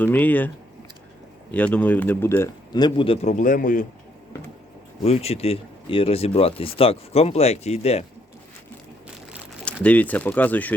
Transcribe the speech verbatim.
розуміє, я думаю, не буде, не буде проблемою вивчити і розібратись. Так, в комплекті йде. Дивіться, показую, що